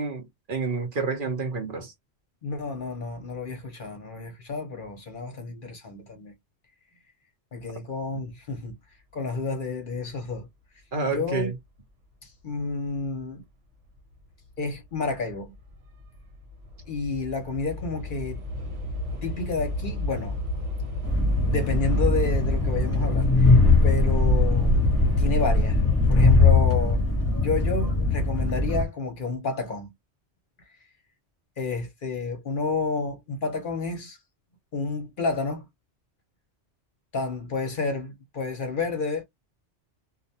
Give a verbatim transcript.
¿En qué región te encuentras? No, no, no, no lo había escuchado, no lo había escuchado, pero suena bastante interesante también. Me quedé con, con las dudas de, de esos dos. Ah, ok. Yo, mm, es Maracaibo. Y la comida como que típica de aquí, bueno, dependiendo de, de lo que vayamos a hablar, pero tiene varias. Por ejemplo, yo, yo recomendaría como que un patacón. Este, uno, un patacón es un plátano, tan, puede ser, puede ser verde